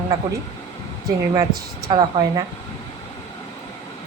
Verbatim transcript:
রান্না করি, চিংড়ি মাছ ছাড়া হয় না।